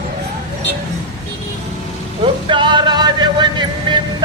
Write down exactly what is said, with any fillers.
ಉತ್ತಾರ ದೇವ ನಿಮ್ಮಿಂದ